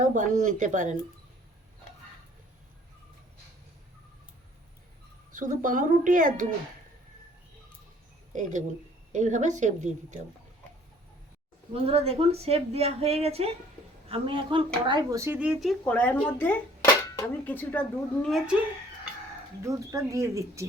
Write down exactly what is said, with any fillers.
বানিয়ে নিতে পারেন। শুধু পাউরুটি আর দুধ, এই দেখুন এইভাবে শেপ দিয়ে দিতে হবে। বন্ধুরা দেখুন শেপ দেওয়া হয়ে গেছে। আমি এখন কড়াই বসিয়ে দিয়েছি। কড়াইয়ের মধ্যে আমি কিছুটা দুধ নিয়েছি, দুধটা দিয়ে দিচ্ছি।